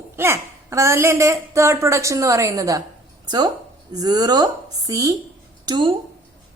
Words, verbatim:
അല്ലേ? അപ്പൊ അതല്ലേ എന്റെ തേർഡ് പ്രൊഡക്ഷൻ എന്ന് പറയുന്നത്. So zero C to